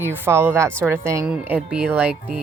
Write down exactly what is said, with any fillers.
you follow that sort of thing, it'd be like the